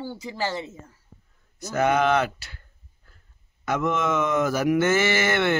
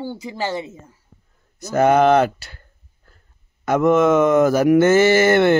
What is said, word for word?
साठ अब झन्डै